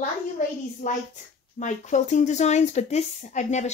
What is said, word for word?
A lot of you ladies liked my quilting designs, but this I've never